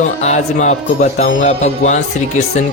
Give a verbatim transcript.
तो आज मैं आपको बताऊंगा भगवान श्री कृष्ण